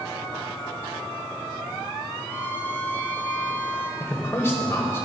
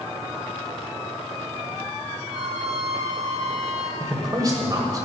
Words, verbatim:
The postmarks